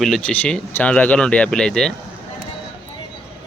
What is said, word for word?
వీళ్ళు వచ్చేసి చాలా రకాలు ఉంటాయి యాపిల్ అయితే.